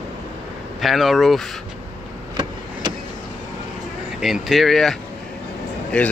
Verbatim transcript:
Panel roof. Interior is